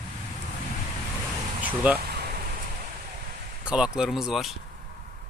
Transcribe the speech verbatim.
Şurada kabaklarımız var.